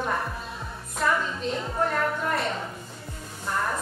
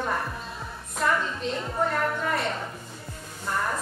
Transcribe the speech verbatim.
Sabe bem olhar para ela, mas